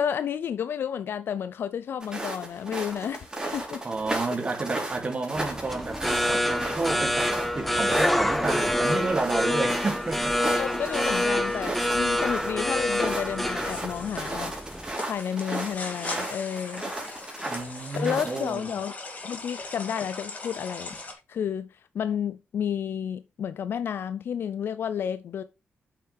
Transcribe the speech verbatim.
เอออันนี้หญิงก็ไม่รู้เหมือนกันแต่เหมือนเขาจะชอบมังกรนะไม่รู้นะอ๋อหรืออาจจะแบบอาจจะมองว่ามังกรแบบเป็นโชคเป็นศักดิ์สิทธิ์ของประเทศของต่างๆนี่ก็เราเราเลยก็มีเหมือนกันแต่สนุกดีถ้าเดินไปเดินมาแอบมองหาภายในเมืองภายในอะไรเออแล้วเดี๋ยวเดี๋ยวเมื่อกี้จำได้แล้วจะพูดอะไรคือมันมีเหมือนกับแม่น้ำที่หนึ่งเรียกว่าเลค